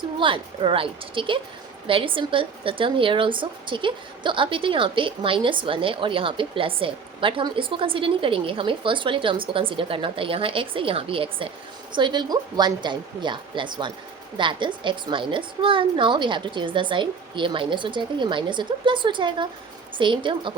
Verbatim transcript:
One, right, ठीक है, very simple, the term here also, ठीक है। तो अब ये तो यहाँ पे माइनस वन है और यहाँ पे प्लस है, बट हम इसको कंसिडर नहीं करेंगे, हमें फर्स्ट वाले टर्म्स को कंसिडर करना होता है। यहाँ एक्स है, यहाँ भी एक्स है, so it will go one time, या plus one, that is x minus one. Now we have to change the sign, ये माइनस हो जाएगा, ये माइनस है तो प्लस हो जाएगा, सेम टर्म